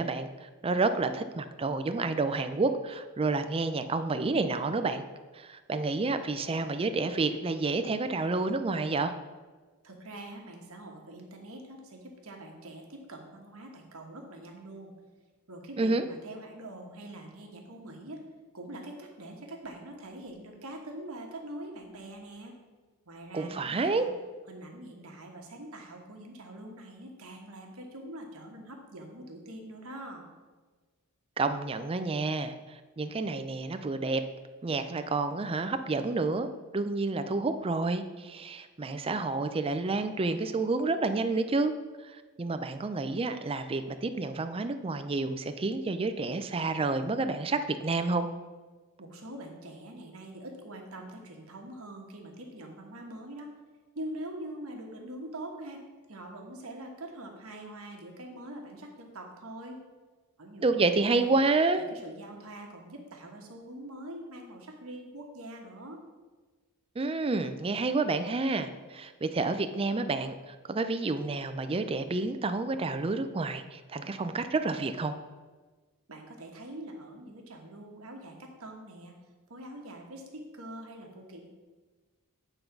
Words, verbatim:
bạn, nó rất là thích mặc đồ giống idol Hàn Quốc, rồi là nghe nhạc Âu Mỹ này nọ nữa bạn. Bạn nghĩ á, vì sao mà giới trẻ Việt lại dễ theo cái trào lưu nước ngoài vậy? Thực ra á, mạng xã hội và internet á, sẽ giúp cho bạn trẻ tiếp cận văn hóa toàn cầu rất là nhanh luôn. Rồi cái Ừ việc hứ, mà theo idol hay là nghe nhạc Âu Mỹ á, cũng là cái cách để cho các bạn nó thể hiện được cá tính và kết nối với bạn bè nè. Ngoài cũng ra nữa phải. nha, hình ảnh hiện đại và sáng tạo của những trào lưu này á, càng làm cho chúng là trở nên hấp dẫn với tuổi teen nữa đó. Công nhận á nha, những cái này nè nó vừa đẹp, nhạc lại còn á hả hấp dẫn nữa, đương nhiên là thu hút rồi. Mạng xã hội thì lại lan truyền cái xu hướng rất là nhanh nữa chứ. Nhưng mà bạn có nghĩ á, là việc mà tiếp nhận văn hóa nước ngoài nhiều sẽ khiến cho giới trẻ xa rời mất cái bản sắc Việt Nam không? Một số bạn trẻ ngày nay thì ít quan tâm tới truyền thống hơn khi mà tiếp nhận văn hóa mới đó. Nhưng nếu như mà được định hướng tốt ha, thì họ vẫn sẽ là kết hợp hài hòa giữa cái mới và bản sắc dân tộc thôi. Ở nhiều Được vậy thì hay nơi á, quá. thì cái sự giao thoa còn giúp tạo ra xu hướng mới mang màu sắc riêng của quốc gia nữa. Ừm, nghe hay quá bạn ha. Vậy thì ở Việt Nam á bạn, có cái ví dụ nào mà giới trẻ biến tấu cái trào lưu nước ngoài thành cái phong cách rất là Việt không? Bạn có thể thấy là ở những cái trào lưu áo dài cách tân nè, phối áo dài với sticker hay là phụ kiện